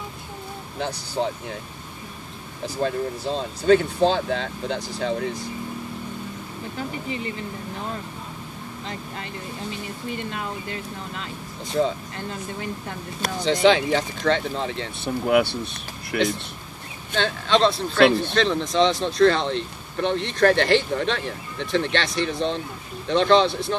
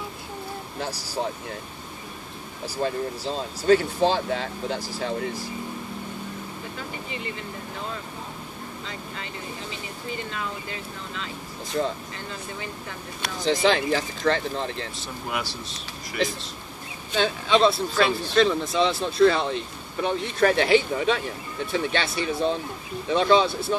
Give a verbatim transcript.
And that's just like, you know, that's the way they were designed. So we can fight that, but that's just how it is. But not if you live in the north, like I do. I mean, in Sweden now, there's no night. That's right. And on the winter time, there's no So day. Same, you have to create the night again. Sunglasses, shades. Uh, I've got some friends Suns. in Finland that say, oh, that's not true, Harley. But oh, you create the heat though, don't you? They turn the gas heaters on. They're like, oh, it's not